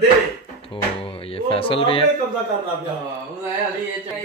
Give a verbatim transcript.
तो ये फैसल भी है।